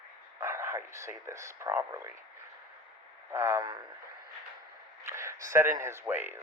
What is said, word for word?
I don't know how you say this properly, um, set in his ways.